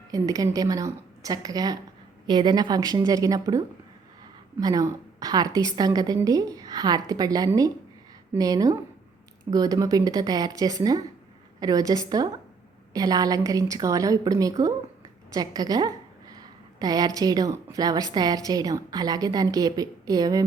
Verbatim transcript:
ఎందుకంటే మనం చక్కగా ఏదైనా ఫంక్షన్ జరిగినప్పుడు మనం హారతి ఇస్తాం కదండి. హారతి పళ్ళాన్ని నేను గోధుమ పిండితో తయారు చేసిన రోజెస్తో ఎలా అలంకరించుకోవాలో ఇప్పుడు మీకు చక్కగా తయారు చేయడం, ఫ్లవర్స్ తయారు చేయడం, అలాగే దానికి ఏ ఏమేమి